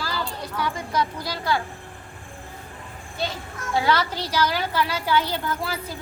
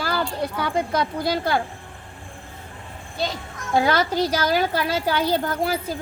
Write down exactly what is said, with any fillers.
स्थापित का पूजन कर रात्रि जागरण करना चाहिए। भगवान शिव